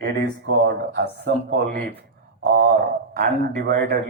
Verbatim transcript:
It is called a simple leaf or undivided